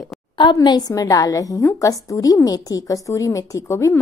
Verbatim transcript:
अब मैं इसमें डाल रही हूँ कस्तूरी मेथी। कस्तूरी मेथी को भी